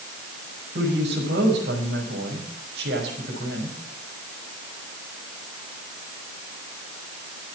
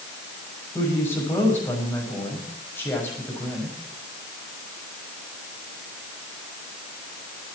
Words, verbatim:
"Who do you suppose, Bunny, my boy?" she asked with a grin.